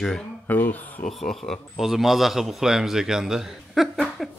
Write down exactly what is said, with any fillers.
Hozir maza qilib uxlaymiz ekanda.